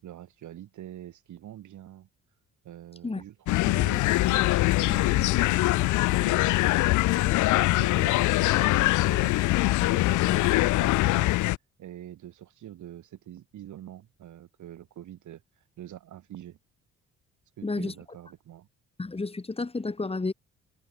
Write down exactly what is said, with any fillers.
leur actualité, est-ce qu'ils vont bien? Heu, Ouais. et je trouve que c'est c'est c'est c'est c'est c'est c'est c'est c'est c'est c'est c'est c'est c'est c'est c'est c'est c'est c'est c'est c'est c'est c'est c'est c'est c'est c'est important et de sortir de cet is isolement, heu, que le covid, heu, nous a infligé. Est-ce que Bah, tu je es suis d'accord avec moi? je suis tout à fait d'accord avec